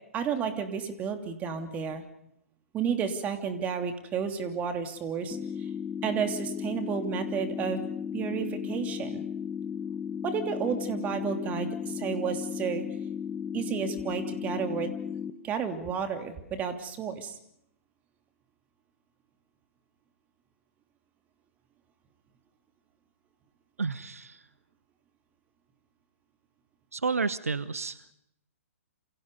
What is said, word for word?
I don't like the visibility down there. We need a secondary, closer water source and a sustainable method of purification. What did the old survival guide say was the easiest way to gather, with, gather water without the source? Solar stills.